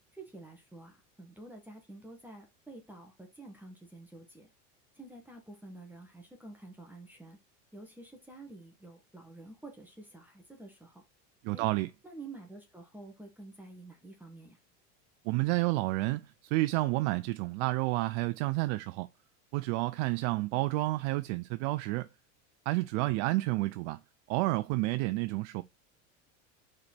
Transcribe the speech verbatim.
具体来说啊，很多的家庭都在味道和健康之间纠结。现在大部分的人还是更看重安全，尤其是家里有老人或者是小孩子的时候。诶，有道理。那你买的时候会更在意哪一方面呀？我们家有老人，所以像我买这种腊肉啊，还有酱菜的时候，我主要看像包装还有检测标识，还是主要以安全为主吧。偶尔会买点那种手